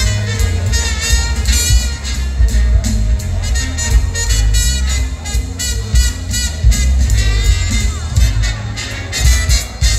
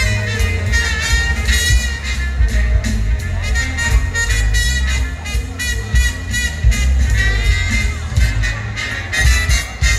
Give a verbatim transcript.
(no speech)